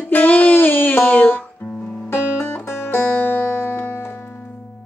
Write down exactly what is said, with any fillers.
feel.